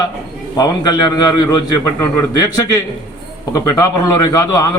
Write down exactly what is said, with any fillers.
పవన్ కళ్యాణ్ గారు ఈరోజు చేపట్టినటువంటి దీక్షకి ఒక పిఠాపురంలోనే కాదు ఆంధ్ర